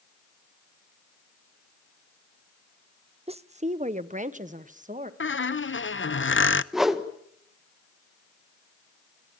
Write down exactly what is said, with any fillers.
Just see where your branches are sore.